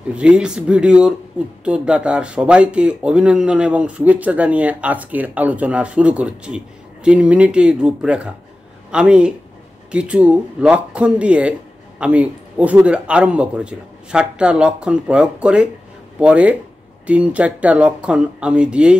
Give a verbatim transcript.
Reels ভিডিওর উত্তরদাতার সবাইকে অভিনন্দন এবং শুভেচ্ছা জানিয়ে আজকের আলোচনা শুরু করছি। তিন মিনিটের রূপরেখা। আমি কিছু লক্ষণ দিয়ে আমি ওষুধের আরম্ভ করেছিলাম। ষাটটা লক্ষণ প্রয়োগ করে পরে তিন চারটা লক্ষণ আমি দিয়েই